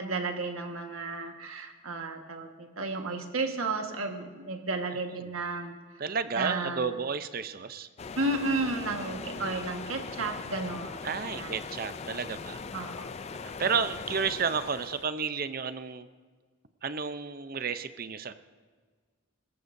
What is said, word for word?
Naglalagay ng mga, ah, tawag dito, yung oyster sauce or naglalagay Mm. din ng Talaga? ng Adobo oyster sauce? mm, ng or ng ketchup, gano'n. Ay, Yan. ketchup, talaga ba? Oo. Pero curious lang ako 'no, sa pamilya niyo anong anong recipe niyo sa